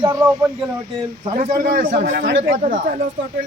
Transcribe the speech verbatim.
चारला ओपन केलं हॉटेल, साडेचार काय साडेपाचला चालू असतं हॉटेल.